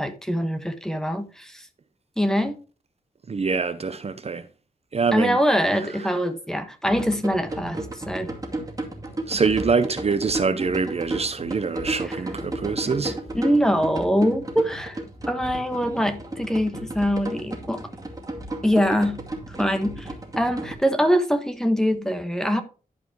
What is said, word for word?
like two hundred fifty milliliters, you know? Yeah, definitely. Yeah, I, I mean, mean I would if I was, yeah, but I need to smell it first, so. So you'd like to go to Saudi Arabia just for, you know, shopping purposes? No, I would like to go to Saudi for, yeah, fine. Um, there's other stuff you can do though. I have